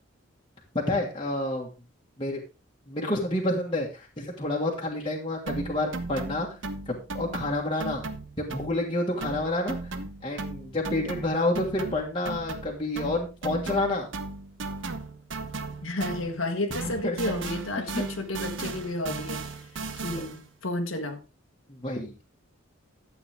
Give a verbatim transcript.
पता है अ, मेरे मेरे को सभी पसंद है। जैसे थोड़ा बहुत खाली टाइम हुआ कभी कभार पढ़ना, कब और खाना बनाना। जब भूख लगी हो तो खाना बनाना, एंड जब पेट वेट भरा हो तो फिर पढ़ना, कभी और फोन चलाना। अरे वाह, ये तो सभी की हॉबी है, तो आजकल छोटे बच्चे की भी हॉबी है कि फोन चलाओ। वही।